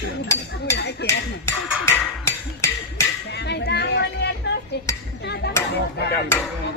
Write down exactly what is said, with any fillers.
ไม่ได้วันนี้